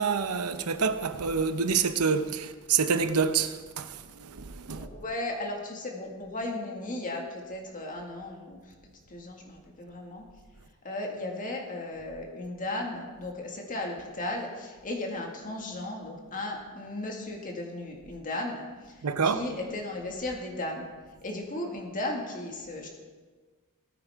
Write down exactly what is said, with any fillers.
tu m'avais pas donné cette, cette anecdote. Ouais, alors tu sais, bon, au Royaume-Uni, il y a peut-être un an, peut-être deux ans, je ne me rappelle plus vraiment, euh, il y avait euh, une dame, donc c'était à l'hôpital, et il y avait un transgenre, donc un monsieur qui est devenu une dame, D'accord. qui était dans les vestiaires des dames. Et du coup, une dame qui se